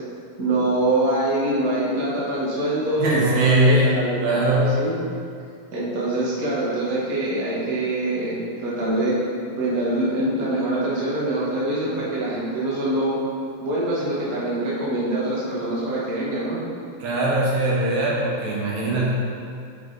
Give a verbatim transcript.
no hay, no hay plata para el sueldo, no hay Sí, para nada, claro. ¿sí? Entonces, claro, entonces hay que, hay que tratar de brindar el- el- la mejor atención, el mejor servicio para que la gente no solo vuelva, sino que también recomiende a otras personas para que vengan, ¿no? Claro, sí, es lo ideal, porque imagínate.